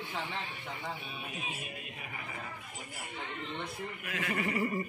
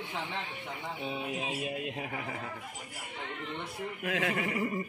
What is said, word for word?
Kesana, kesana. Oh iya iya iya. Lagi di luar sih.